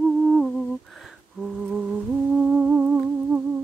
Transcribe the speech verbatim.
ooh, ooh.